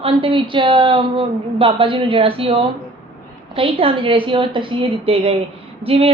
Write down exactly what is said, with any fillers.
ਅੰਤ ਵਿੱਚ ਬਾਬਾ ਜੀ ਨੂੰ ਜਿਹੜਾ ਸੀ ਉਹ ਕਈ ਤਰ੍ਹਾਂ ਦੇ ਜਿਹੜੇ ਸੀ ਉਹ ਤਸੀਹੇ ਦਿੱਤੇ ਗਏ, ਜਿਵੇਂ